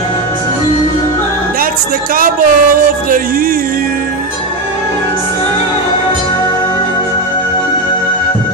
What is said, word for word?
That's the couple of the year.